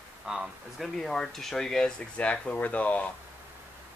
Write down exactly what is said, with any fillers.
Um, it's going to be hard to show you guys exactly where the